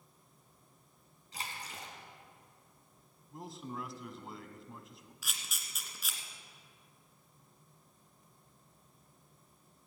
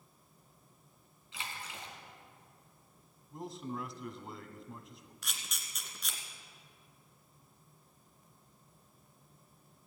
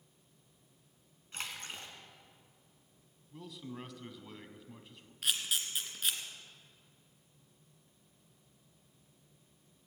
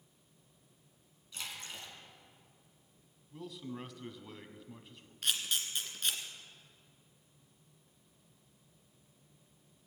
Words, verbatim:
Wilson rested his leg as much as